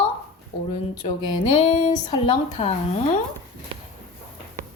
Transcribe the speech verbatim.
오른쪽에는 설렁탕,